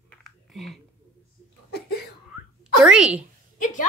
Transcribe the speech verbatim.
Three. Good job.